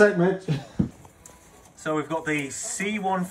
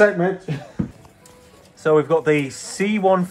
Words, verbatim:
Segment. So we've got the C one